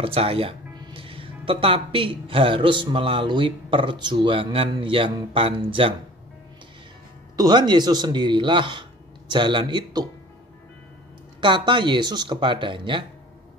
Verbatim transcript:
percaya. Tetapi harus melalui perjuangan yang panjang. Tuhan Yesus sendirilah jalan itu. Kata Yesus kepadanya,